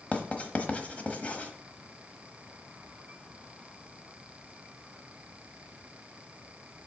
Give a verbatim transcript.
(no speech)